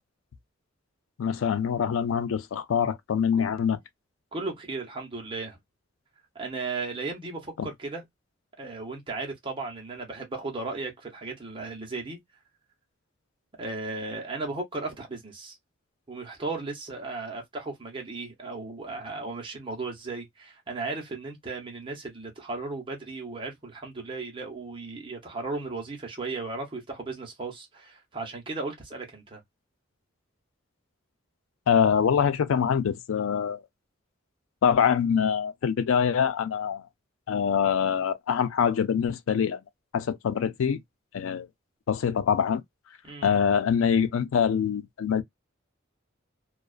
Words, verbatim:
مساء النور، أهلا مهندس. أخبارك؟ طمني عنك. كله بخير الحمد لله. انا الايام دي بفكر كده. آه، وانت عارف طبعا ان انا بحب اخد رايك في الحاجات اللي اللي زي دي. آه، انا بفكر افتح بيزنس ومحتار لسه، آه، افتحه في مجال ايه او آه، او امشي الموضوع ازاي. انا عارف ان انت من الناس اللي اتحرروا بدري وعرفوا الحمد لله يلاقوا ي- يتحرروا من الوظيفة شوية ويعرفوا يفتحوا بيزنس خاص. فعشان كده قلت اسالك انت. أه والله شوف يا مهندس. أه طبعا، آه، في البداية أنا أه أهم حاجة بالنسبة لي أنا حسب خبرتي أه بسيطة طبعا. امم. أه أن ي- أنت الم-